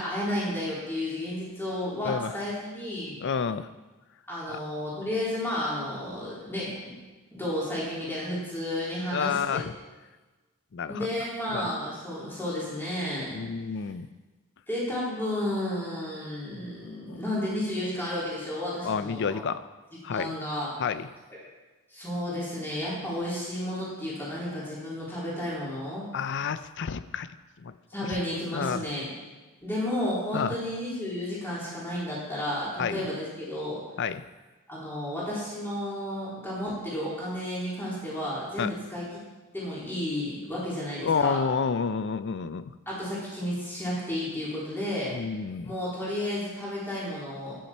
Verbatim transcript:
会えないんだよっていう現実をはうん伝えずに、うん。あの、とりあえず、まあ、あの、ね、どう最近みたいな普通に話しああ、て、なるほど。で、まあ、まあ、そう、そうですうね。ん。で、多分、なんでにじゅうよじかんあるわけでしょ私あ、24時の間。時はい。間が。はい。そうですね。やっぱ美味しいものっていうか何か自分の食べたいものああ、確かに気持ちいい。食べに行きますうん。ね。でも、本当うん。ににじゅうよじかんしかないんだったら、はい。例えばですけど、はい。あの、私のが持ってるお金に関しては全部うん。使い切ってもいいわけじゃないでうん。すか。うん。うん。後先気にしなくていいっていうことうで、ん。もうとりあえず食べたいもの